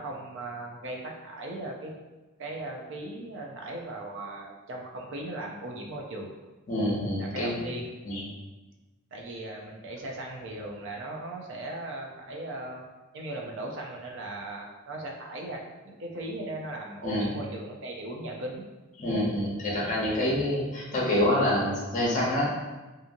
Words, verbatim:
không à, gây phát thải à, cái cái à, khí à, thải vào à, trong không khí, nó làm ô nhiễm môi trường Ừ, ừ, là cái đầu cái tiên. ừ, Tại vì à, mình chạy xe xăng thì thường là nó sẽ à, phải à, giống như là mình đổ xăng mà, nên là nó sẽ thải ra những cái khí đó, nó làm ô nhiễm ừ, môi trường, nó gây hiệu ứng nhà kính. ừ, ừ. Thì thật ra những cái theo kiểu á là xe xăng á